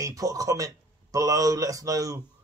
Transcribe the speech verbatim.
Put a comment below. Let us know